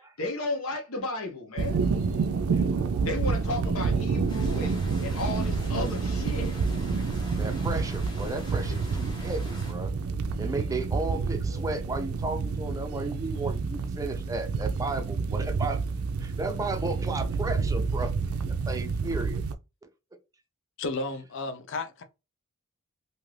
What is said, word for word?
They don't like the Bible, man. They want to talk about Hebrew and, and all this other shit. That pressure, bro. That pressure is too heavy, bro. They make their armpit sweat while you talking to them. While you want you finish that that Bible, well, that Bible, that Bible apply pressure, bro. That thing, period. Shalom. Um, Kai, Kai,